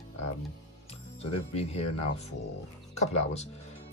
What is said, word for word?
Um, so they've been here now for a couple hours.